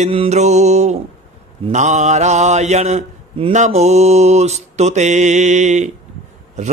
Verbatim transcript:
इंद्रो नारायण नमोस्तुते।